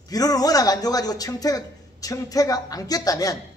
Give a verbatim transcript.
비료를 워낙 안 줘가지고 청태가, 청태가 안 깼다면